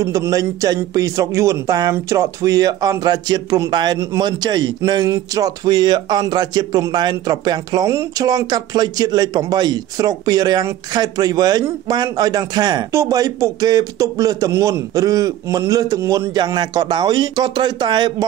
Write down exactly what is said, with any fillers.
ตำแหน่งจันปีสกยวนตามจรทวีอันราเจียดปรุมแดนเมินใจหนึ่งจรทวีอันราเจียดปรุมแดนตรแปงพลงฉลองกัดเพลย์เจียดเลยปอมใบสกปีแรงไข่ปริเวณบ้านอ้อยดังท่าตัวใบปุกเกตุบเลือดตำงนหรือมันเลือดตำงนอย่างนากอดดอยก็ไตรตาย